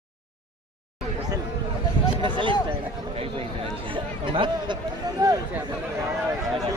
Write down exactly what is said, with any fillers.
special ఇస్తాడు